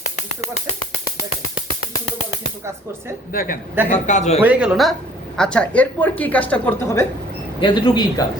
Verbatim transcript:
বুঝতে পারছেন? দেখেন কি সুন্দরভাবে কিন্তু কাজ করছে। দেখেন দেখেন কাজ হয়ে গেল না? আচ্ছা এরপর কি কাজটা করতে হবে? এতটুকুই কাজ।